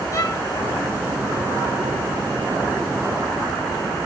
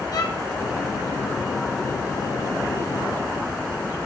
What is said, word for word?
(no speech)